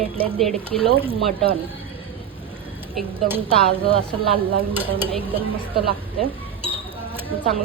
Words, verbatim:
घेतले दीड किलो मटण, एकदम ताजं असं लाल लाल मटण, एकदम मस्त लागते. चांगलं